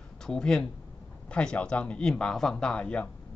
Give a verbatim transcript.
图片太小张，你硬把它放大一样。